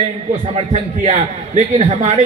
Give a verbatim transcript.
इनको समर्थन किया, लेकिन हमारे